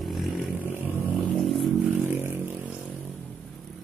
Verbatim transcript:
(no speech)